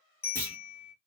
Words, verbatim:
(no speech)